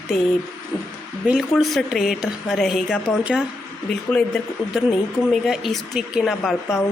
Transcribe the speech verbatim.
ਤੇ ਬਿਲਕੁਲ ਸਟ੍ਰੇਟ ਰਹੇਗਾ ਪੌਂਚਾ, ਬਿਲਕੁਲ ਇੱਧਰ ਉੱਧਰ ਨਹੀਂ ਘੁੰਮੇਗਾ। ਇਸ ਤਰੀਕੇ ਨਾਲ ਵਲ ਪਾਉਂ